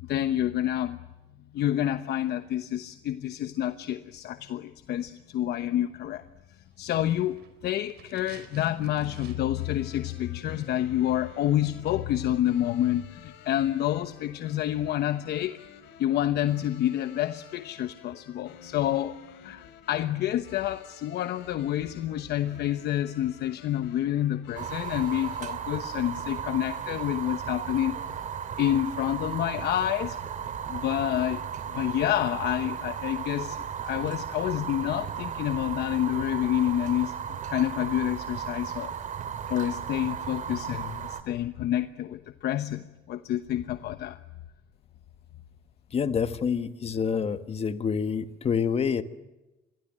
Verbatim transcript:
then you're gonna you're gonna find that this is it, this is not cheap. It's actually expensive to buy a new Carrera. So you take care that much of those thirty-six pictures that you are always focused on the moment, and those pictures that you wanna take, you want them to be the best pictures possible. So I guess that's one of the ways in which I face the sensation of living in the present and being focused and stay connected with what's happening in front of my eyes. But but yeah, I, I, I guess I was I was not thinking about that in the very beginning, and it's kind of a good exercise for, for staying focused and staying connected with the present. What do you think about that? Yeah, definitely is a is a great great way.